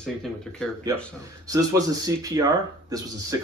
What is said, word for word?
Same thing with their characters. Yep. So. so this was a C P R. This was a six.